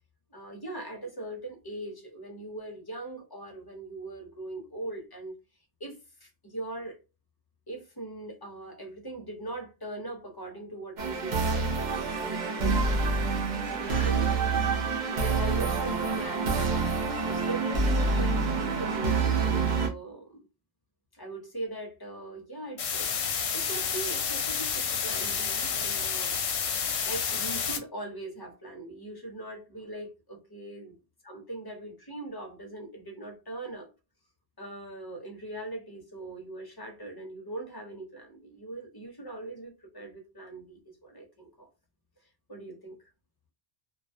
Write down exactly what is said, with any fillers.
Uh, yeah, at a certain age, when you were young or when you were growing old, and if your if mm, uh, everything did not turn up according to what was um, I would say that uh, yeah, it's it's okay. It's okay to keep a plan B, and uh, like you should always have plan B. You should not be like, okay, something that we dreamed of doesn't it did not turn up uh, in reality, so you are shattered and you don't have any plan B. You will you should always be prepared with plan B is what I think of. What do you think?